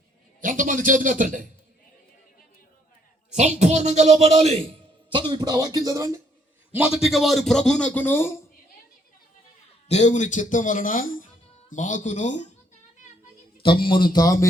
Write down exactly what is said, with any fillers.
ఎంతమంది చేతులు ఎత్తండి. సంపూర్ణంగా లోబడాలి. చదువు ఇప్పుడు ఆ వాక్యం చదవండి. మొదటిగా వారు ప్రభువునకును దేవుని చిత్తం వలన మాకును తమ్మును తామే